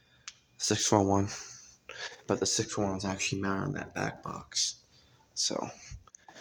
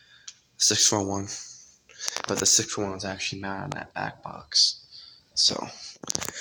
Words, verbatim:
six four one. But the six four one is actually mounted on that back box. So